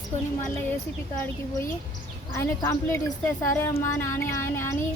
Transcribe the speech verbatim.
తీసుకొని మళ్ళీ ఏసీపీ కాడికి పోయి ఆయన కంప్లైంట్ ఇస్తే సరే అమ్మా అని ఆయన అని